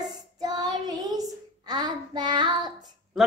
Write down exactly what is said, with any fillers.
The story's about